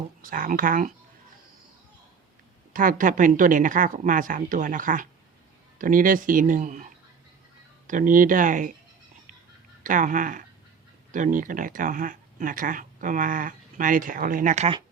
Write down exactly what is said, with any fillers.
สามครั้งถ้าถ้าเป็นตัวเด่นนะคะมาสามตัวนะคะตัวนี้ได้สี่หนึ่งตัวนี้ได้เก้าห้าตัวนี้ก็ได้เก้าห้านะคะก็มามาในแถวเลยนะคะ